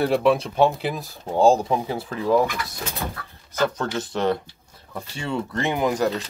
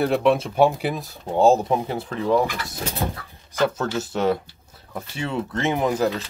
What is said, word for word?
Did a bunch of pumpkins, well, all the pumpkins pretty well, except, except for just a, a few green ones that are